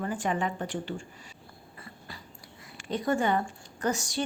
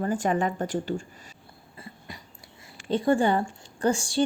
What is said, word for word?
মানে চালাক বা চতুর। একদা কশ্চিৎ